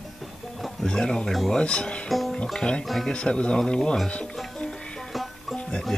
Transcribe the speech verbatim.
Was that all there was? Okay, I guess that was all there was. That